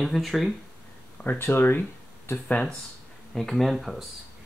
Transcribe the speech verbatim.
infantry, artillery, defense, and command posts.